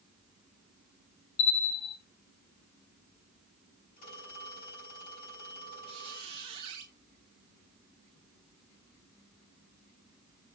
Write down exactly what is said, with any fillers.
(no speech)